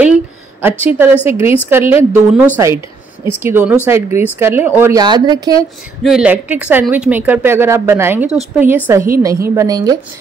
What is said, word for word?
Oil अच्छी तरह से ग्रीस कर लें, दोनों साइड, इसकी दोनों साइड ग्रीस कर लें। और याद रखें जो इलेक्ट्रिक सैंडविच मेकर पे अगर आप बनाएंगे तो उस पर ये सही नहीं बनेंगे।